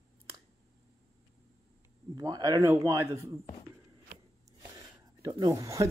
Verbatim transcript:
why, I don't know why the I don't know why